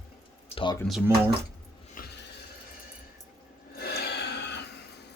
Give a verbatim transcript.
talking some more.